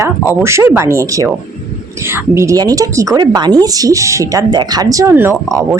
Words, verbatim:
অবশ্যই বানিয়ে খেও। বিরিয়ানিটা কি করে বানিয়েছি সেটা দেখার জন্য অবশ্যই